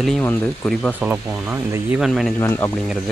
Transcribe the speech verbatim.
இதுலேயும் வந்து குறிப்பாக சொல்ல போனால் இந்த ஈவெண்ட் மேனேஜ்மெண்ட் அப்படிங்கிறது